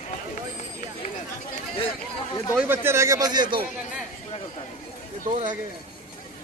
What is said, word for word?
ये, ये दो ही बच्चे रह गए बस, ये दो ये दो रह गए हैं।